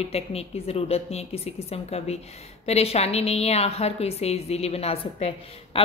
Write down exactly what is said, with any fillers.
Technique की ज़रूरत नहीं है, किसी किस्म का भी परेशानी नहीं है, हर कोई इसे इजीली बना सकता है।